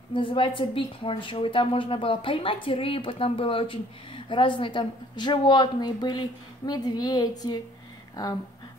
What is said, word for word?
называется Bighorn Show, и там можно было поймать рыбу, там было очень разные там животные, были медведи,